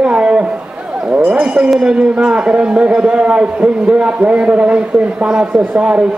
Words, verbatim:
Racing in a new market, and Megadero pinged out, landed a length in front of Society.